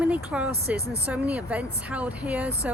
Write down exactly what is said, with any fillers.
Many classes and so many events held here, so